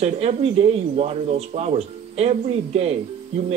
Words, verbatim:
said every day you water those flowers. Every day you make